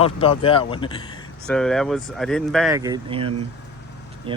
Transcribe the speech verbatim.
about that one. So that was, I didn't bag it, and